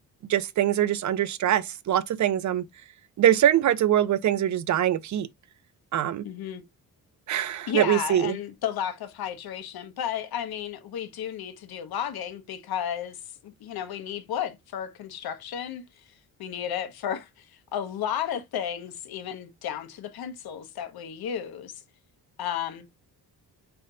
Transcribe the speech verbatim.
just things are just under stress. Lots of things. Um, there's certain parts of the world where things are just dying of heat. Um, mm-hmm. that we Yeah, see. and the lack of hydration. But I mean, we do need to do logging because, you know, we need wood for construction. We need it for a lot of things, even down to the pencils that we use. Um,